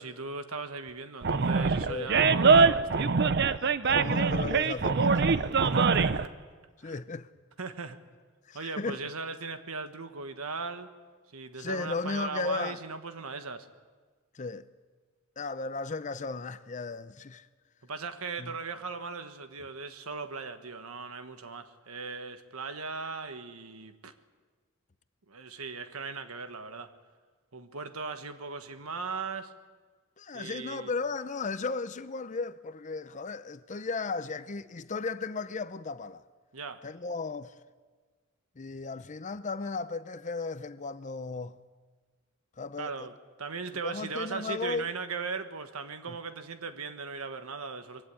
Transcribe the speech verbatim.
Si tú estabas ahí viviendo, entonces eso ya... Jed Lund, you put that thing back in its cage before it eats somebody. Oye, pues si esa les tienes pilla el truco y tal, si te sí, sale una española guay, si no, pues una de esas. Sí. A ver, las suecas son... Ya, sí. Lo que pasa es que Torrevieja lo malo es eso, tío, es solo playa, tío, no, no hay mucho más. Es playa y... Sí, es que no hay nada que ver, la verdad. Un puerto así un poco sin más... Ah, y... Sí, no, pero ah, no, eso es igual bien, porque, joder, estoy ya, si aquí, historia tengo aquí a punta pala. Ya. Tengo, y al final también apetece de vez en cuando... Joder, claro, también si te vas, si te vas al sitio y no hay nada que ver, pues también como que te sientes bien de no ir a ver nada, de solo